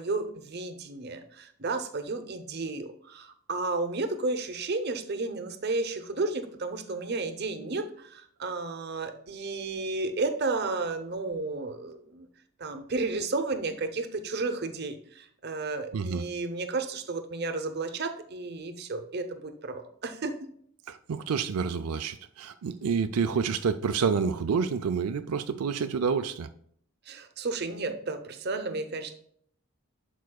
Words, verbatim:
свое видение, да, свою идею. А у меня такое ощущение, что я не настоящий художник, потому что у меня идей нет. А, и это, ну, там, перерисовывание каких-то чужих идей. Э, Мгм. и мне кажется, что вот меня разоблачат, и, и все, и это будет провал. Ну, кто ж тебя разоблачит? И ты хочешь стать профессиональным художником или просто получать удовольствие? Слушай, нет, да, профессиональным я, конечно,